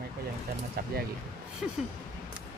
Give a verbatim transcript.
ก็ยังจะมาจับแยกอีก